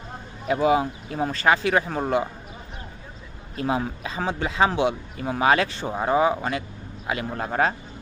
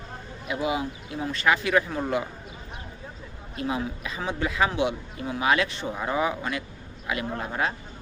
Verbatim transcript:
এবং ইমাম শাফি রাহিমাহুল্লাহ, ইমাম আহমদ বিন হাম্বল, ইমাম মালিক সহ আরও অনেক আলিম ওলামারা